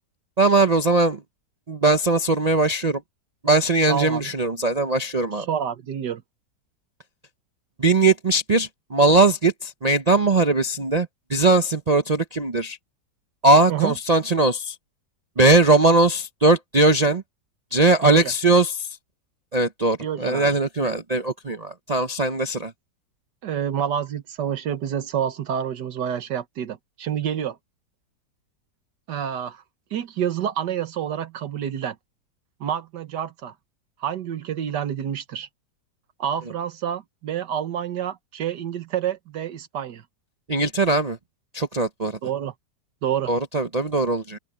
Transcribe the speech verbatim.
Tamam abi, o zaman ben sana sormaya başlıyorum. Ben seni Tamam yeneceğimi abi. düşünüyorum zaten. Başlıyorum abi. Sor abi dinliyorum. bin yetmiş bir Malazgirt Meydan Muharebesi'nde Bizans İmparatoru kimdir? Hı A. hı. Konstantinos, B. Romanos dört Diyojen, C. Diyojen. Alexios. Evet, doğru. Diyojen abi. Nereden okuyayım, de- okumayayım abi. Tamam, sende sıra. Ee, Malazgirt Savaşı bize sağ olsun tarih hocamız bayağı şey yaptıydı. Şimdi geliyor. Ee, ilk yazılı anayasa olarak kabul edilen Magna Carta hangi ülkede ilan edilmiştir? A. Evet. Fransa, B. Almanya, C. İngiltere, D. İspanya. İngiltere abi. Çok rahat bu arada. Doğru. Doğru. Doğru tabii. Tabii doğru olacak.